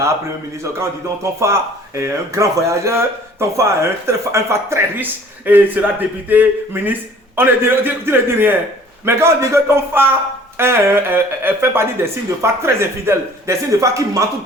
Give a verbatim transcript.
Ah, Premier ministre, quand on dit donc ton phare est un grand voyageur, ton phare est un, très, un phare très riche, et sera député, ministre, on ne dit, dit, dit, dit rien. Mais quand on dit que ton phare est, est, est, est fait partie des signes de phare très infidèles, des signes de phare qui mentent tout